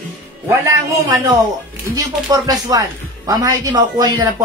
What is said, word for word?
Wala hong ano, hindi po four plus one. Ma'am Heidi, makukuha nyo na lang po